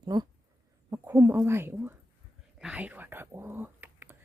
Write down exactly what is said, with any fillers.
เนาะมาคุมเอาไว้โอ้หลายด้วยโอ้